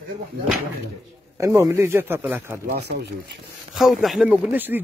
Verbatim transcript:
المهم اللي جات تعطي لها كاد بلاصه وجوج. خوتنا حنا ما قلناش